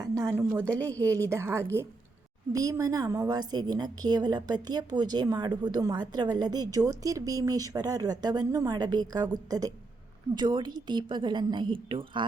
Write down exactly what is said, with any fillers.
ನಾನು ಮೊದಲೇ ಹೇಳಿದ ಹಾಗೆ ಭೀಮನ ಅಮಾವಾಸ್ಯೆ ದಿನ ಕೇವಲ ಪತಿಯ ಪೂಜೆ ಮಾಡುವುದು ಮಾತ್ರವಲ್ಲದೆ ಜ್ಯೋತಿರ್ಭೀಮೇಶ್ವರ ವ್ರತವನ್ನು ಮಾಡಬೇಕಾಗುತ್ತದೆ. ಜೋಡಿ ದೀಪಗಳನ್ನು ಇಟ್ಟು ಆ